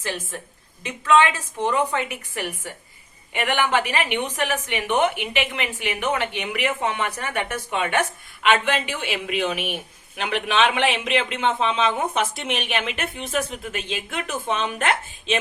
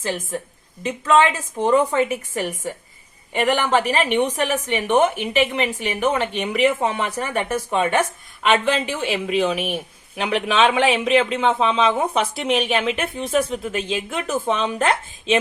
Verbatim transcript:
Cells, diploid sporophytic cells. இதெல்லாம் பாத்தீங்கன்னா நியூசெல்லஸ்ல இருந்தோ இன்டெகுமெண்ட்ஸ்ல இருந்தோ உனக்கு எம்பிரியோ ஃபார்ம் ஆச்சுன்னா தட் இஸ் கால்ட் அஸ் அட்வென்டிவ் எம்பிரியோனி. நம்மளுக்கு நார்மலா எம்பிரியோ எப்படிமா ஃபார்ம் ஆகும்? ஃபர்ஸ்ட் மேல் gamete fuses with the egg to form the